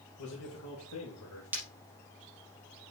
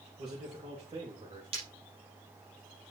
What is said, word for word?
was a difficult thing for her.